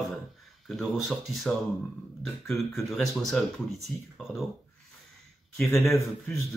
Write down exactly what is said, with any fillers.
que de ressortissants, de, que, que de responsables politiques, pardon, qui relèvent plus